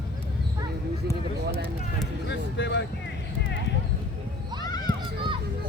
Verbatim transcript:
Losing the ball and it's continuing.